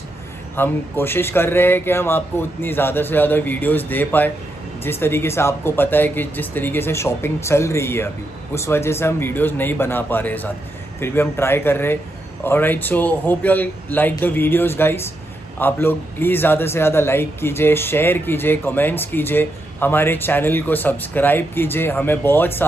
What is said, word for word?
हम कोशिश कर रहे हैं कि हम आपको उतनी ज़्यादा से ज़्यादा वीडियोस दे पाए। जिस तरीके से आपको पता है कि जिस तरीके से शॉपिंग चल रही है अभी, उस वजह से हम वीडियोस नहीं बना पा रहे हैं साथ, फिर भी हम ट्राई कर रहे हैं। Alright, so hope you all like the videos guys. आप लोग प्लीज़ ज़्यादा से ज़्यादा लाइक कीजिए, शेयर कीजिए, कमेंट्स कीजिए, हमारे चैनल को सब्सक्राइब कीजिए। हमें बहुत